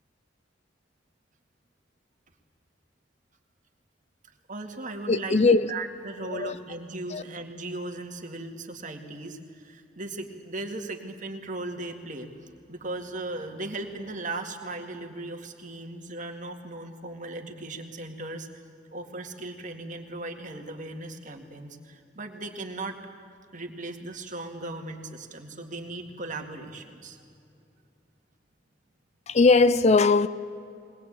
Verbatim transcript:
Also, I would Y- like to Yes. add the role of N G Os, N G Os in civil societies. This, there's a significant role they play because uh, they help in the last mile delivery of schemes, run of non formal education centers, offer skill training, and provide health awareness campaigns. But they cannot replace the strong government system, so they need collaborations. Yes, so